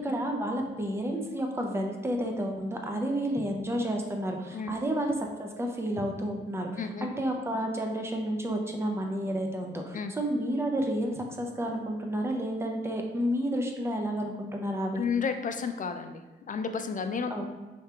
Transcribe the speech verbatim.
ఇక్కడ వాళ్ళ పేరెంట్స్ యొక్క వెల్త్ ఏదైతే ఉందో అది వీళ్ళు ఎంజాయ్ చేస్తున్నారు. అదే వాళ్ళు సక్సెస్‌గా ఫీల్ అవుతూ ఉంటున్నారు. అంటే ఒక జనరేషన్ నుంచి వచ్చిన మనీ ఏదైతే ఉందో. సో మీరు అది రియల్ సక్సెస్‌గా అనుకుంటున్నారా? లేదంటే మీ దృష్టిలో ఎలాగనుకుంటున్నారు అవి? హండ్రెడ్ పర్సెంట్ కాదండి. హండ్రెడ్ పర్సెంట్ కాదు. నేను ఓహ్!